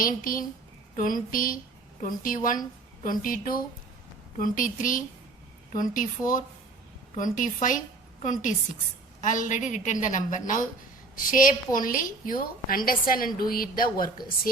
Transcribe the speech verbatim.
nineteen, twenty, twenty-one, twenty-two, twenty-three, twenty-four, twenty-five, twenty-six. Already written the number. Now shape only you understand and do it the work.